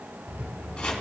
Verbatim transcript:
(no speech)